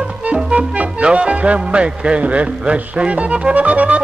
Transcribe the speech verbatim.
los que me quieres decir